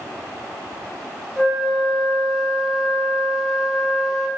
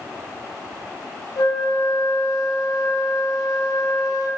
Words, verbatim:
(no speech)